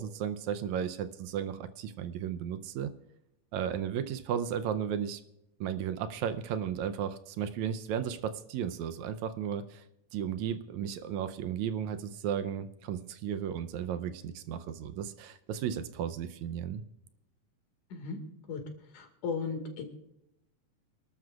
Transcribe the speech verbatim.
sozusagen bezeichnen, weil ich halt sozusagen noch aktiv mein Gehirn benutze. Äh, eine wirkliche Pause ist einfach nur, wenn ich mein Gehirn abschalten kann und einfach zum Beispiel, wenn ich während des Spazierens oder so einfach nur die Umgeb mich nur auf die Umgebung halt sozusagen konzentriere und einfach wirklich nichts mache, so. Das das will ich als Pause definieren. Mhm, gut. Und, äh